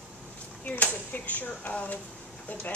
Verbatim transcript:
Here's a picture of the